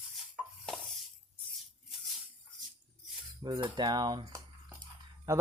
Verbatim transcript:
Smooth it down.